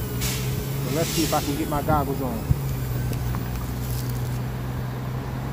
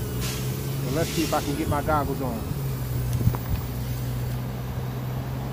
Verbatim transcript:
So let's see if I can get my goggles on.